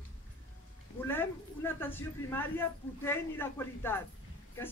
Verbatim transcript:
Volem una atenció primària potent i de qualitat,